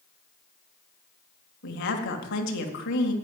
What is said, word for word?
We have got plenty of cream.